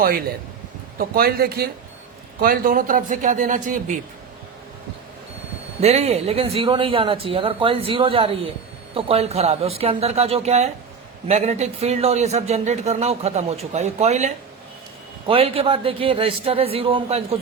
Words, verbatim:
Coil है, तो coil देखिए, कॉइल दोनों तरफ से क्या देना चाहिए, बीप दे रही है, लेकिन जीरो नहीं जाना चाहिए। अगर कॉइल जीरो जा रही है तो कॉइल खराब है, उसके अंदर का जो क्या है मैग्नेटिक फील्ड और ये सब जनरेट करना वो खत्म हो चुका है। ये कॉइल है। कॉइल के बाद देखिए रजिस्टर है जीरो ओम का, इनको